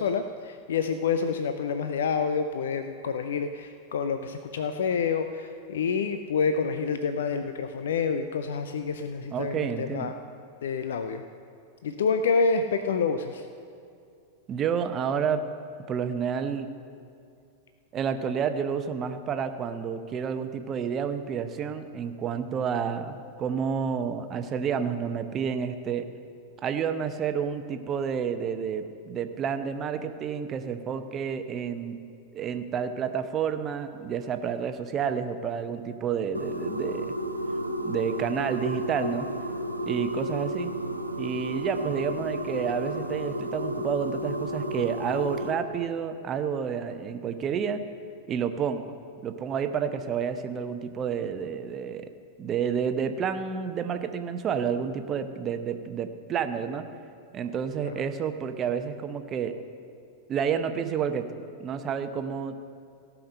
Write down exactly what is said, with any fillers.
consola y así puede solucionar problemas de audio, puede corregir con lo que se escuchaba feo y puede corregir el tema del microfoneo y cosas así que se necesitan okay, en el tema del audio. ¿Y tú en qué aspectos lo usas? Yo ahora, por lo general, en la actualidad yo lo uso más para cuando quiero algún tipo de idea o inspiración en cuanto a cómo hacer, digamos, no me piden este, ayúdame a hacer un tipo de, de, de, de plan de marketing que se enfoque en, en tal plataforma, ya sea para redes sociales o para algún tipo de, de, de, de, de canal digital, ¿no? Y cosas así. Y ya, pues digamos de que a veces estoy, estoy tan ocupado con tantas cosas que hago rápido, hago en cualquier día y lo pongo. Lo pongo ahí para que se vaya haciendo algún tipo de, de, de, de, de plan de marketing mensual o algún tipo de, de, de, de planner, ¿no? Entonces eso porque a veces como que la I A no piensa igual que tú, no sabe cómo